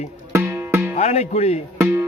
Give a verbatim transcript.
அரணைக்குடி